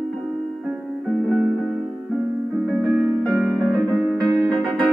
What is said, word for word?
(no speech)